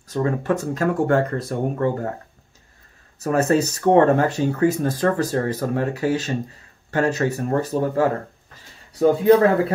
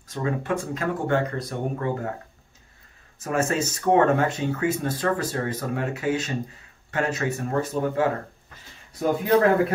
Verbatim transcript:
So we're going to put some chemical back here so it won't grow back. So when I say scored, I'm actually increasing the surface area so the medication penetrates and works a little bit better. So if you ever have a